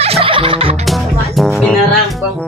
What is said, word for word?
Pinarang bang.